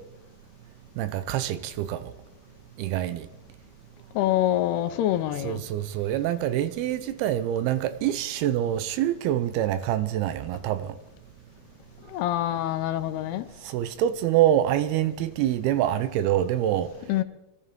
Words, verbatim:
なんか歌詞聞くかも意外に。ああそうなんや。そうそうそう。いやなんかレゲエ自体もなんか一種の宗教みたいな感じなんよな多分。ああなるほどね。そう一つのアイデンティティでもあるけど、でもうん